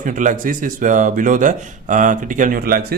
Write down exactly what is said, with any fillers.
neutral axis is uh, below the uh, critical neutral axis.